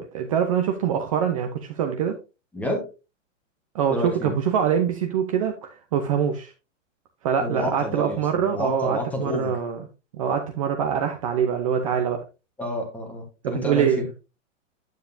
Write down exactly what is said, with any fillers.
تعرف ان انا شفته مؤخرا، يعني كنت شفته قبل كده بجد؟ اه ايه رايك شفته، كان فيه؟ بشوفه على ام بي سي اتنين كده، ما بفهموش. فلا لا قعدت معقد بقى قوي في مره، بصراحه، اه معقد قعدت في معقد مره اوفر. اه قعدت في مره بقى رحت عليه بقى اللي هو تعالى بقى. اه اه اه طب انت بتقول رايك فيه؟ ايه؟